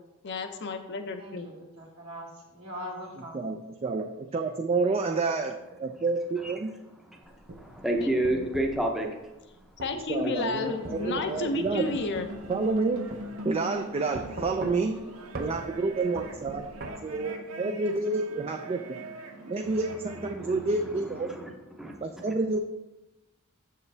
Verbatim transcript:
Yeah, it's my pleasure too. Inshallah, inshallah. Inshallah tomorrow and that at four p m. Thank you. Great topic. Thank you, Bilal. Nice to meet Bilal, you here. Follow me. Bilal, Bilal, follow me. We have a group on WhatsApp. So every day we have different. Maybe sometimes we did, we don't. But every day